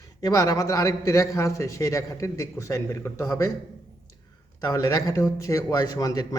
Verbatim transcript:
এবার আমাদের আরেকটি রেখা আছে, সেই রেখাটির দিক কোসাইন বের করতে হবে। তাহলে রেখাটি হচ্ছে ওয়াই সমান জেড